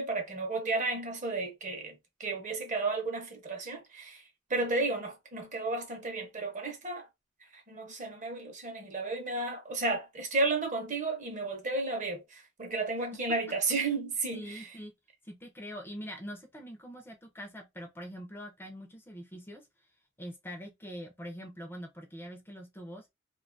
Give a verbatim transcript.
para que no goteara en caso de que, que hubiese quedado alguna filtración. Pero te digo, nos, nos quedó bastante bien. Pero con esta, no sé, no me hago ilusiones y la veo y me da... O sea, estoy hablando contigo y me volteo y la veo, porque la tengo aquí en la habitación. Sí. Sí, sí, sí te creo. Y mira, no sé también cómo sea tu casa, pero por ejemplo acá en muchos edificios está de que, por ejemplo, bueno, porque ya ves que los tubos